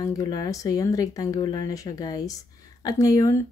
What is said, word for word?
rectangular. So, yun, rectangular na siya, guys. At ngayon,